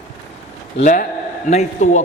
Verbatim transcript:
และในตัว